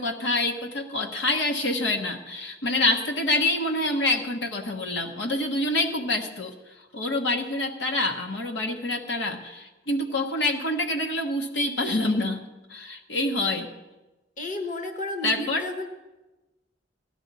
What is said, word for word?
কথা এই কথা কথাই আর শেষ হয় না। মানে রাস্তাতে দাঁড়িয়েই মনে হয় আমরা এক ঘন্টা কথা বললাম, অথচ দুজনেই খুব ব্যস্ত। ওরও বাড়ি ফেরার তারা, আমারও বাড়ি ফেরার তারা, কিন্তু কখন এক ঘন্টা কেটে গেল বুঝতেই পারলাম না। এই হয়। এই মনে করো তারপর